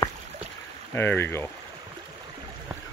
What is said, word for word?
There we go.